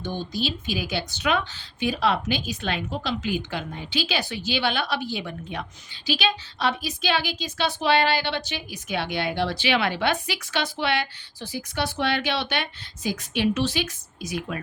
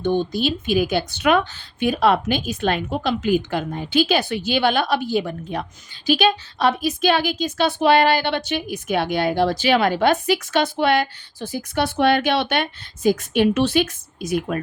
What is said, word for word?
दो तीन, फिर एक एक्स्ट्रा, फिर आपने इस लाइन को कंप्लीट करना है। ठीक है, सो ये वाला अब ये बन गया। ठीक है, अब इसके आगे किसका स्क्वायर आएगा बच्चे? इसके आगे आएगा बच्चे हमारे पास सिक्स का स्क्वायर। सो सिक्स का स्क्वायर क्या होता है? Six into six is equal